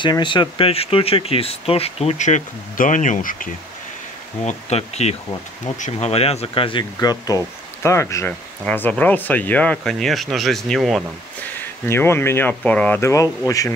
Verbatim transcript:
семьдесят пять штучек и сто штучек Данюшки. Вот таких вот. В общем говоря, заказик готов. Также разобрался я, конечно же, с неоном. Неон меня порадовал. Очень